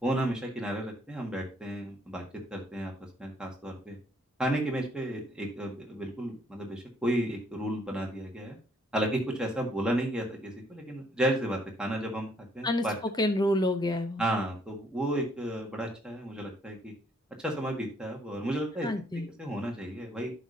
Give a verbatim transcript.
Phone हमेशा किनारे रखते हैं, हम बैठते हैं, बातचीत करते हैं आपस में, ख़ास तौर पे खाने की मेज़ पे एक अ, ब बिल्कुल मतलब बेशक कोई एक रूल बना दिया गया है। हालाँकि कुछ ऐसा बोला नहीं गया था किसी को, लेकिन ज़ाहिर-सी बात है, खाना जब हम खाते हैं तो बातचीत अनस्पोकन करते हैं। रूल हो गया है वो। हाँ, तो वो एक बड़ा अच्छा है, मुझे लगता है कि अच्छा समय बीतता है अब और मुझे लगता है हाँ इसी जी। तरीके से होना चाहिए। भाई